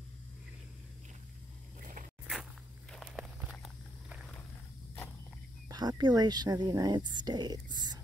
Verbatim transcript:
Population of the United States.